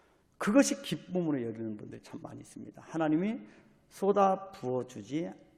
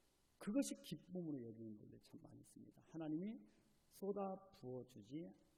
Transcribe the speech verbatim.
그것이 기쁨으로 여기는 분들이 참 많이 있습니다. 하나님이 쏟아 부어주지